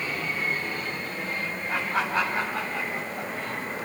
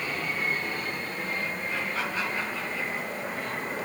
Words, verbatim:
(no speech)